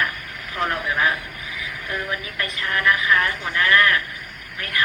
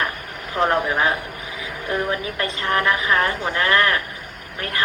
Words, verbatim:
พอเราแบบว่าเออวันนี้ไปช้านะคะหัวหน้าไม่ท